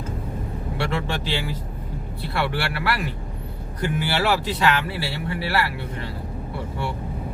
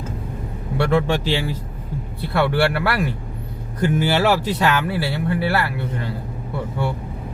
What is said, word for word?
บรถบะเตียงนี่สิเข้าเดือนนะบ้างนี่ขึ้นเหนือรอบที่สามนี่เนี่ยยังไม่ได้ล่างอยู่นะโคตรโท